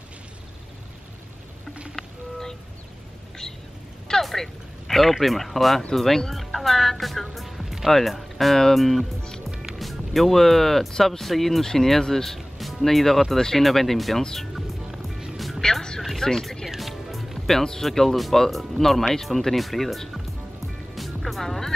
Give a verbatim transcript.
Estou, primo. Oh, prima. Olá, tudo bem? Olá, está tudo. Olha, hum, eu, uh, tu sabes aí nos chineses, na ida à Rota da China, vendem pensos? Pensos? Pensos de quê? Pensos, aqueles normais para meterem feridas. Provavelmente.